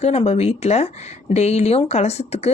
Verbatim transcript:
நம்ம வீட்டில் டெய்லியும் கலசத்துக்கு